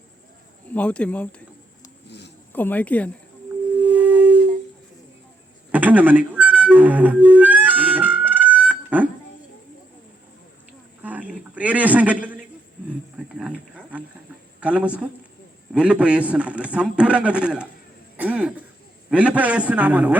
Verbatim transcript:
Mauti, mauti. Kau maiki ya? Apa nama ni? Hah? Prayer చేసాం గట్లది నీకు కళ్ళ మూసుకో వెళ్ళిపోయేస్తున్నాం సంపూర్ణంగా విడుదల వెళ్ళిపోయేస్తున్నామను